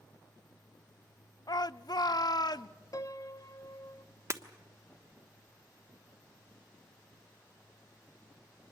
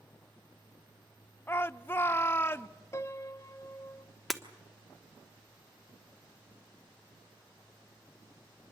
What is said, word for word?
Advance!